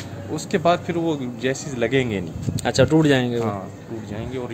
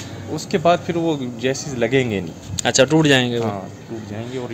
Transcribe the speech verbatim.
उसके बाद फिर वो जैसे लगेंगे नहीं। अच्छा, टूट जाएंगे वो? हाँ, टूट जाएंगे और